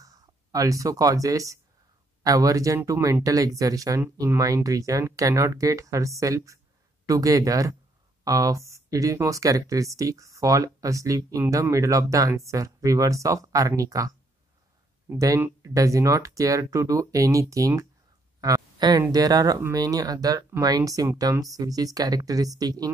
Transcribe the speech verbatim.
also causes aversion to mental exertion in mind region, cannot get herself together. Uh, it is most characteristic, fall asleep in the middle of the answer, reverse of arnica. Then does not care to do anything. Uh, and there are many other mind symptoms which is characteristic in